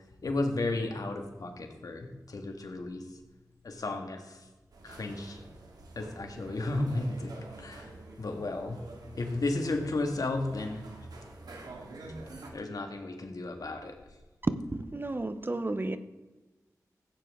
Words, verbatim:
It was very out of pocket for Taylor to release a song as cringe as actually romantic. But well, if this is her true self, then there's nothing we can do about it. No, totally.